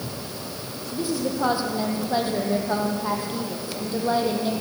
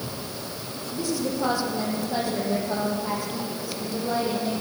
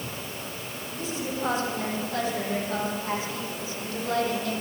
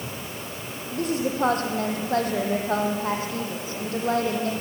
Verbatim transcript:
This is the cause of them pleasure in recalling past events and delighting in